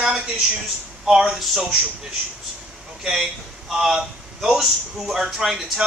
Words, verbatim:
economic issues are the social issues. Okay, uh, those who are trying to tell